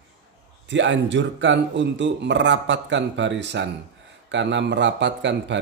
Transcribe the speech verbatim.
dianjurkan untuk merapatkan barisan, karena merapatkan barisan